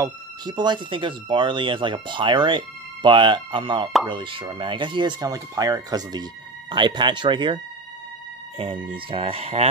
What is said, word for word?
People like to think of Barley as like a pirate, but I'm not really sure, man. I guess he is kind of like a pirate because of the eye patch right here. And he's got a hat.